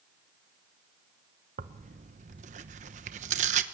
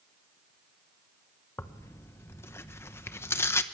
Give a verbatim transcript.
(no speech)